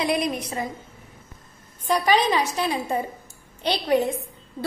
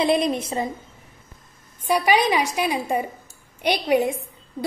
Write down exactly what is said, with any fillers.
झालेले मिश्रण सकाळी नाश्त्यानंतर एक वेळेस